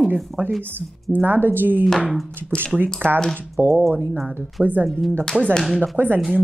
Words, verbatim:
Olha isso. Nada de, tipo, esturricado de pó, nem nada. Coisa linda, coisa linda, coisa linda.